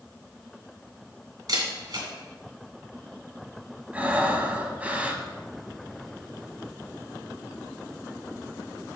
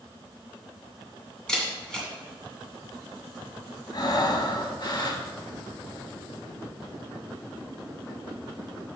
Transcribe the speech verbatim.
(no speech)